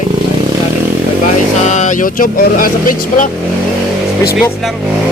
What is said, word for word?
Bye sa YouTube or ah, sa page pala? Facebook lang.